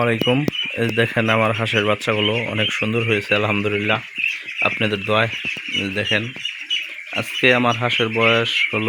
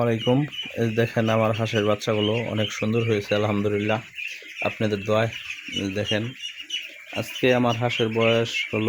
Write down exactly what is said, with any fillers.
আলাইকুম। এই দেখেন আমার হাঁসের বাচ্চাগুলো অনেক সুন্দর হয়েছে আলহামদুলিল্লাহ, আপনাদের দোয়ায়। দেখেন আজকে আমার হাঁসের বয়স হলো